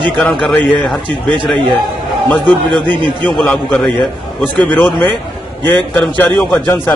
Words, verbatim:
निजीकरण कर रही है, हर चीज बेच रही है, मजदूर विरोधी नीतियों को लागू कर रही है, उसके विरोध में ये कर्मचारियों का जन